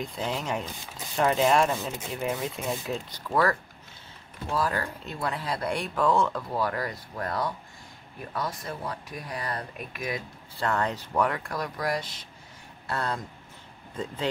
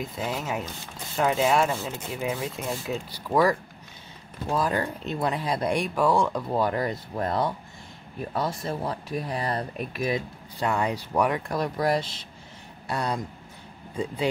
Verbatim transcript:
everything. I start out, I'm going to give everything a good squirt of water. You want to have a bowl of water as well. You also want to have a good size watercolor brush. Um, they